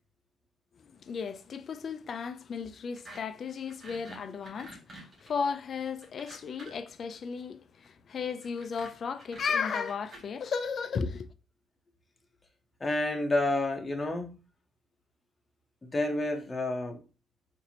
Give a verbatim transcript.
Yes, Tipu Sultan's military strategies were advanced for his history, especially his use of rockets in the warfare. And uh, you know there were uh,